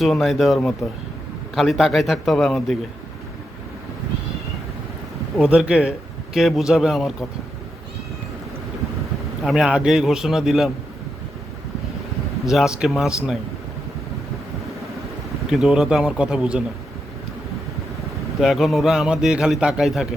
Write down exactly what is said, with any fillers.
নাই দেওয়ার মতো, খালি তাকাই থাকতে হবে আমার দিকে। ওদেরকে কে বুঝাবে আমার কথা? আমি আগেই ঘোষণা দিলাম যে আজকে মাছ নাই, কিন্তু ওরা তো আমার কথা বুঝে না। তো এখন ওরা আমার দিকে খালি তাকাই থাকে।